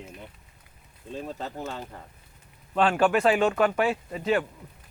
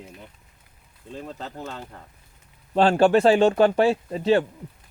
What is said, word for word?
เห็นไหมก็เลยมาตัดทางล่างถากบ้านก็ไปใส่รถก่อนไปเทียบ